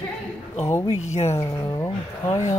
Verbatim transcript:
Oh, we go. Hi,